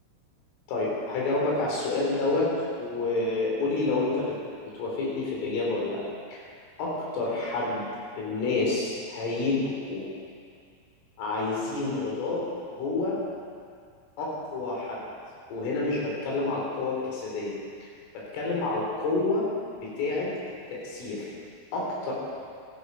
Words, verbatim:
طيب هاجاوبك على السؤال دوت وقول لي لو انت بت... بتوافقني في الإجابة ولا لأ. أكتر حد الناس هيبقوا عايزين رضاه هو أقوى حد. وهنا مش بتكلم على القوة الجسدية، بتكلم على القوة بتاعة التأثير. أكتر